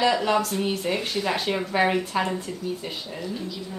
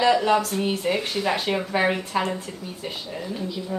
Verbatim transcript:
Loves music. She's actually a very talented musician. Thank you very much.